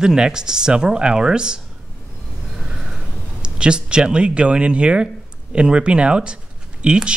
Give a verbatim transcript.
the next several hours, just gently going in here and ripping out each